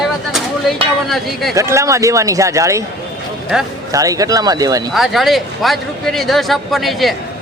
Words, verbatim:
કેટલામાં દેવાની છે આ જાળી? હે જાળી કેટલામાં દેવાની? આ જાળી પાંચ રૂપિયાની દસ આપવાની છે.